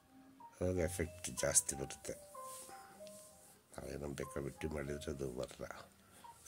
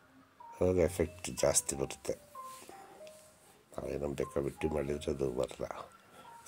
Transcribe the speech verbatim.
ಆವಾಗ ಎಫೆಕ್ಟ್ ಜಾಸ್ತಿ ಬರುತ್ತೆ. ನಾವೇನೋ ಬೇಕಾ ಬಿಟ್ಟು ಮಾಡಿದರೆ ಅದು ಬರಲ್ಲ.